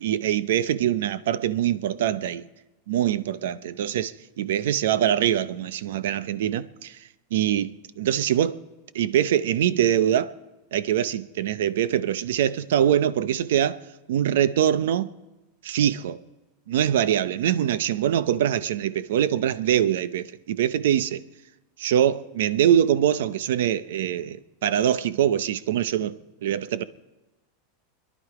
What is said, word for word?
y e Y P F tiene una parte muy importante ahí, muy importante. Entonces, Y P F se va para arriba, como decimos acá en Argentina. Y entonces, si vos, Y P F emite deuda, hay que ver si tenés de Y P F, pero yo te decía, esto está bueno porque eso te da un retorno fijo, no es variable, no es una acción. Vos no compras acciones de Y P F, vos le compras deuda a Y P F. Y P F te dice, yo me endeudo con vos, aunque suene eh, paradójico, vos decís, ¿cómo yo le voy a prestar